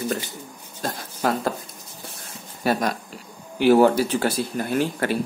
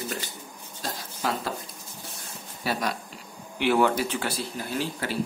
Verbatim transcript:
bersih. Nah, mantap. Ternyata ya worth it juga sih. Nah, ini kering.